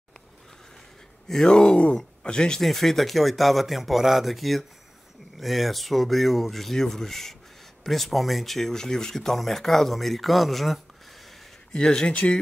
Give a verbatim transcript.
Eu, a gente tem feito aqui a oitava temporada aqui, é, sobre os livros, principalmente os livros que estão no mercado, americanos, né? E a gente